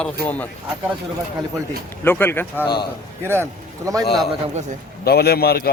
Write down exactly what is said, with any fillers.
अकराशे रुपये खाली पलटी लोकल का? किरण तुला माहिती ना आपलं काम कसं आहे?